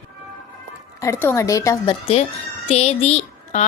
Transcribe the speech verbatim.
அடுத்து உங்கள் date of birth, தேதி